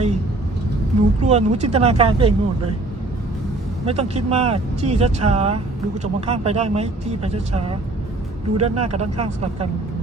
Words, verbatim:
หนูกลัวหนูจินตนาการไปเองหมดเลยไม่ต้องคิดมากจี้ช้าๆดูกระจกมองข้างไปได้ไหมจี้ไปช้าๆดูด้านหน้ากับด้านข้างสลับกัน